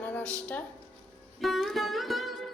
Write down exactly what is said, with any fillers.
আনারসটা